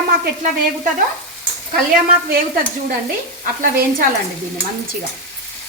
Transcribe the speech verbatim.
మాకు ఎట్లా వేగుతుందో కళ్యామాకు వేగుతుంది చూడండి, అట్లా వేయించాలండి దీన్ని మంచిగా.